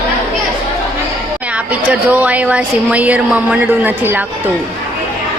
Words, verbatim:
આ પિક્ચર જોવા આવ્યા છે, મયરમાં મંડળું નથી લાગતું.